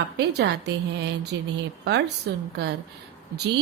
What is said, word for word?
पे जाते हैं जिन्हें पढ़ सुनकर जी